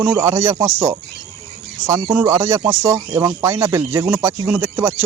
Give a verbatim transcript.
conure আট হাজার পাঁচশো, সানকনুর আট হাজার পাঁচশো এবং পাইনাপেল যেগুলো পাখিগুলো দেখতে পাচ্ছ